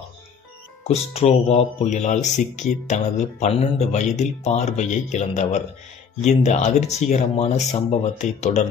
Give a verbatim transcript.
குஸ்ட்ரோவா புயலால் சிக்கி தனது பன்னெண்டு வயதில் பார்வையை இழந்தவர். இந்த அதிர்ச்சிகரமான சம்பவத்தை தொடர்ந்து